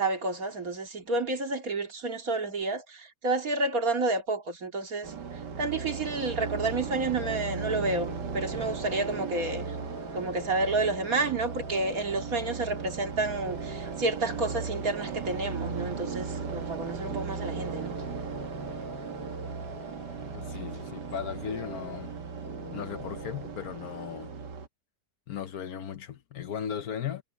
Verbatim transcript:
sabe cosas. Entonces, si tú empiezas a escribir tus sueños todos los días, te vas a ir recordando de a pocos. Entonces, tan difícil recordar mis sueños no me, no lo veo, pero sí me gustaría como que, como que saber lo de los demás, ¿no? Porque en los sueños se representan ciertas cosas internas que tenemos, ¿no? Entonces, como para conocer un poco más a la gente, ¿no? Sí, sí, sí. Bueno, aquí yo no, no sé por qué, pero no, no sueño mucho. Y cuando sueño,